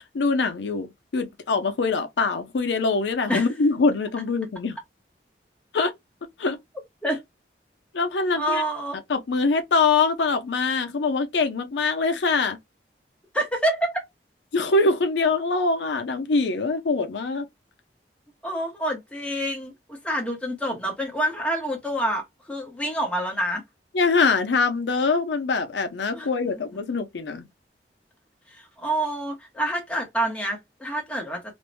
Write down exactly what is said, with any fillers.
ดูหนังอยู่ หยุด ออกมาคุยเหรอ? เปล่า คุยในโรงเนี่ยแหละ ไม่มีคนเลย ต้องดูอยู่คนเดียว แล้วภรรเยา ออ ตบมือให้ตองตอนออกมา เขาบอกว่า "เก่งมาก ๆ เลยค่ะ" ดูอยู่คนเดียวทั้งโรงอะ หนังผีด้วย โหดมาก เออ โหดจริง อุตส่าห์ดูจนจบเนาะ เป็นอ้วน ถ้ารู้ตัวอะ คือวิ่งออกมาแล้วนะ อย่าหาทำเด้อ มันแบบแอบน่ากลัวอยู่ แต่มันสนุกดีนะ เออ แล้วถ้าเกิดตอนเนี้ย ถ้าเกิดว่าจะ